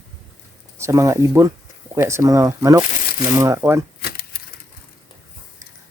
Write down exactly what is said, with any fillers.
sa mga ibon o kaya sa mga manok na mga kuan.